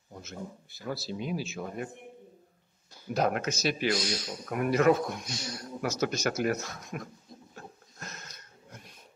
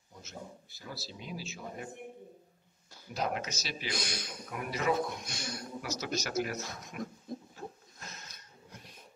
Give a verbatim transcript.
Он же все равно семейный человек. Да, на Кассиопею уехал в командировку на сто пятьдесят лет.